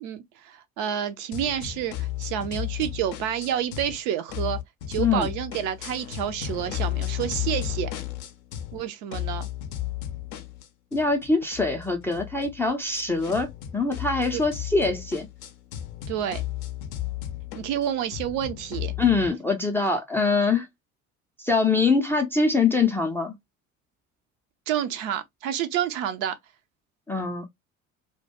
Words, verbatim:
嗯，呃，题面是小明去酒吧要一杯水喝，酒保嗯，扔给了他一条蛇。小明说谢谢，为什么呢？要一瓶水喝，给了他一条蛇，然后他还对说谢谢。对，你可以问我一些问题。嗯，我知道。嗯，小明他精神正常吗？正常，他是正常的。嗯，